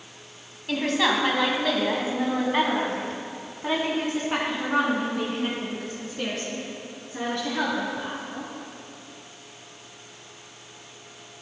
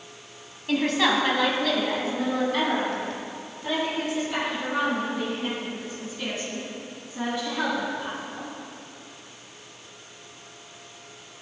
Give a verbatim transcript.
In herself I liked Lydia as little as ever I could, but I didn't suspect her wrongly for being connected with this conspiracy, so I wished to help her if possible.